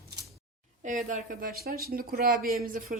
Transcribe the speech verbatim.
Evet arkadaşlar, şimdi kurabiyemizi fırına